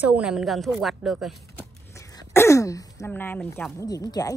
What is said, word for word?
Su này mình gần thu hoạch được rồi. Năm nay mình trồng diễn trễ